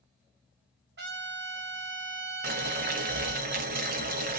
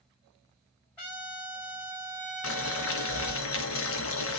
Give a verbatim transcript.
(no speech)